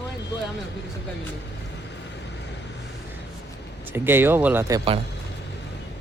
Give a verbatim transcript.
જગ્યાએ એવો બોલાતે પણ